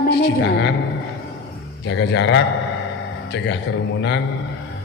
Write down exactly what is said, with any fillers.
cuci tangan, jaga jarak, cegah kerumunan,